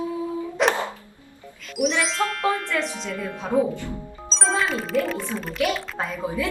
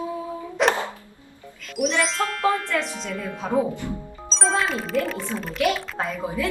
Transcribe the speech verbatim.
오늘의 첫 번째 주제는 바로 호감 있는 이성에게 말 거는